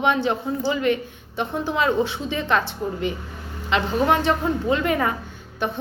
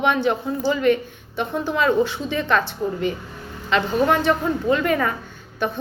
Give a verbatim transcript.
ভগবান যখন বলবে তখন তোমার ওষুধে কাজ করবে, আর ভগবান যখন বলবে না তখন